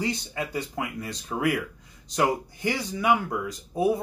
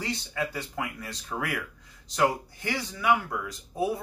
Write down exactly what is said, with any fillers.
least at this point in his career. So his numbers over